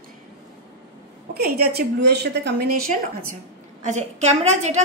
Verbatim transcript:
ওকে, এটা হচ্ছে ব্লু এর সাথে কম্বিনেশন। আচ্ছা আচ্ছা ক্যামেরা যেটা